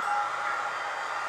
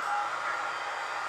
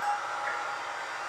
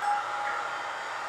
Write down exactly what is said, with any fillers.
(no speech)